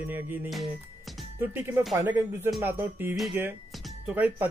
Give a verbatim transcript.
की नहीं है। तो ठीक है, मैं फाइनल कंक्लूजन में आता हूँ टीवी के। तो गाइस